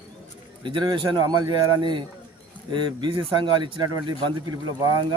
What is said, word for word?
reservation అమలు చేయాలని BC సంఘాలు ఇచ్చినటువంటి బంద్ పిలుపులో భాగంగా